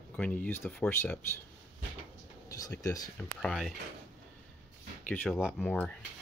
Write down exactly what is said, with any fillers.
I'm going to use the forceps just like this and pry. Gives you a lot more